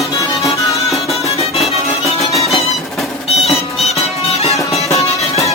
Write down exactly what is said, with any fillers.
(no speech)